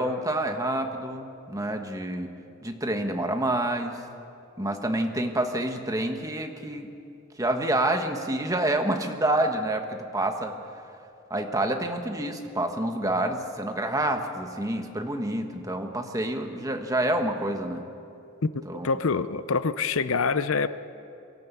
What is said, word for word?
Tá, é rápido, né? De, de trem demora mais, mas também tem passeios de trem que, que, que a viagem em si já é uma atividade, né? Porque tu passa... A Itália tem muito disso, tu passa nos lugares cenográficos, assim, super bonito, então o passeio já, já é uma coisa, né? Então... O próprio, o próprio chegar já é